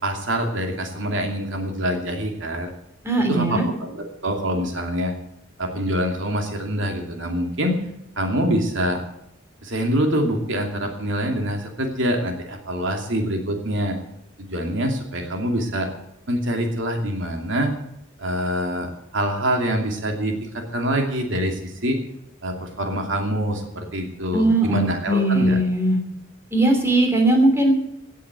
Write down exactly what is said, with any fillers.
pasar dari customer yang ingin kamu jelajahi kan, Ah, itu nggak apa-apa iya? banget kok kalau misalnya, eee, penjualan kamu masih rendah gitu. Nah mungkin kamu bisa pisahin dulu tuh bukti antara penilaian dan hasil kerja, nanti evaluasi berikutnya. Tujuannya supaya kamu bisa mencari celah di mana, eee, hal-hal yang bisa ditingkatkan lagi dari sisi, eee, performa kamu, seperti itu. Oh, Gimana oke. relevan nggak? Iya sih, kayaknya mungkin